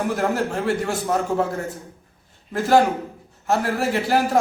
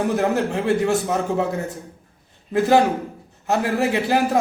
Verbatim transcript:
समुद्रामध्ये भव्य दिवस मार्कोबा करायचं. मित्रांनो, हा निर्णय घेतल्यानंतर